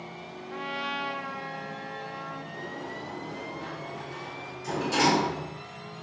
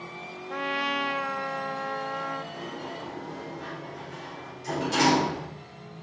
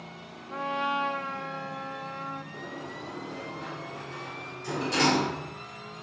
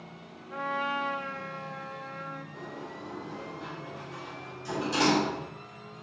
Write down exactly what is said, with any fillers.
(no speech)